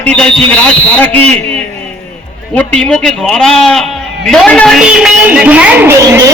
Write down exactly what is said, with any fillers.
सिंह राजपारा की वो टीमों के द्वारा दोनों टीमें ध्यान देंगे।